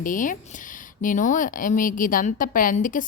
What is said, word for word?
అండి నేను మీకు ఇదంతా అందుకే